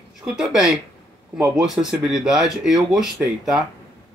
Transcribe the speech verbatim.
Escuta bem, com uma boa sensibilidade, eu gostei, tá?